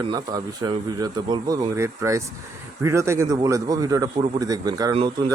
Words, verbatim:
না তার বিষয়ে আমি ভিডিওতে বলবো এবং রেট প্রাইস ভিডিওতে কিন্তু বলে দেবো। ভিডিওটা পুরোপুরি দেখবেন, কারণ নতুন